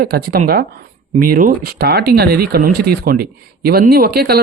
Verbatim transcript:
ఖచ్చితంగా మీరు స్టార్టింగ్ అనేది ఇక్కడ నుంచి తీసుకోండి. ఇవన్నీ ఒకే కలర్